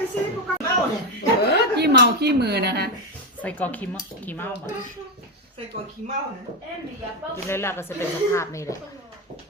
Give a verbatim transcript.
เออขี้เมาขี้มือนะคะใส่กอขี้เมาขี้เมาใส่กอขี้เมานะกินแล้วล่ะก็จะเป็นสภาพนี้เลย